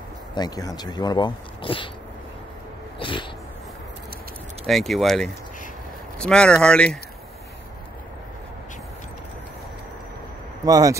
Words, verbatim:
Thank you, Hunter. You want a ball? Thank you, Wiley. What's the matter, Harley? Come on, Hunter.